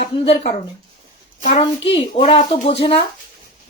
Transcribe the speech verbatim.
আপনাদের কারণে। কারণ কি, ওরা এত বোঝে না,